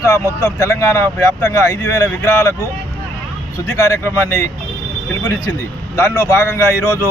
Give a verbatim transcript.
మొత్తం తెలంగాణ వ్యాప్తంగా ఐదు వేల విగ్రహాలకు శుద్ధి కార్యక్రమాన్ని పిలుపునిచ్చింది. దానిలో భాగంగా ఈరోజు